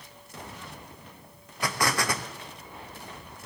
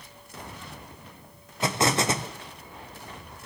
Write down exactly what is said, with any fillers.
(no speech)